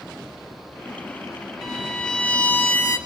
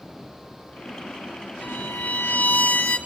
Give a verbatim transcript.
(no speech)